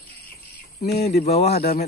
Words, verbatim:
Ini di bawah ada